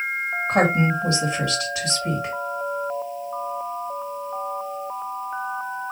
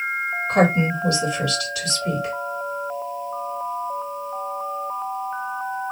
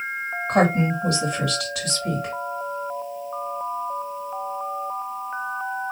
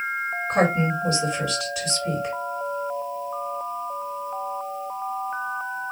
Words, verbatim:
Carton was the first to speak.